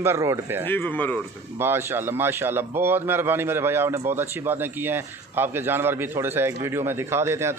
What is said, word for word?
Road पे है जी, विमर road पे। माशाल्लाह माशाल्लाह, बहुत मेहरबानी मेरे भाई, आपने बहुत अच्छी बातें की हैं। आपके जानवर भी थोड़े से एक वीडियो में दिखा देते हैं।